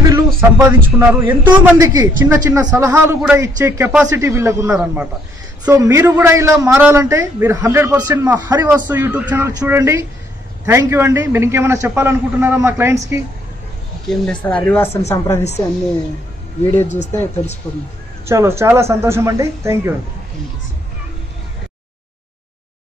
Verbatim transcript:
వీళ్ళు సంపాదించుకున్నారు. ఎంతో మందికి చిన్న చిన్న సలహాలు కూడా ఇచ్చే కెపాసిటీ వీళ్ళకు ఉన్నారనమాట. సో మీరు కూడా ఇలా మారాలంటే మీరు హండ్రెడ్ పర్సెంట్ మా హరివాస్తు యూట్యూబ్ ఛానల్ చూడండి. థ్యాంక్ యూ అండి. మీరు ఇంకేమైనా చెప్పాలనుకుంటున్నారా మా క్లయింట్స్ కి? ఇంకేం లేదు సార్, హరివాస్తుని సంప్రదిస్తే అన్ని వీడియో చూస్తే తెలిసిపోతుంది. చలో, చాలా సంతోషం అండి. థ్యాంక్ యూ అండి.